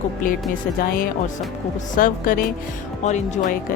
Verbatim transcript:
को प्लेट में सजाएं और सबको सर्व करें और एंजॉय करें।